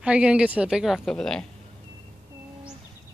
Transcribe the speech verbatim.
How are you going to get to the big rock over there?